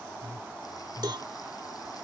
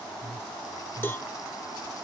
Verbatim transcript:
(no speech)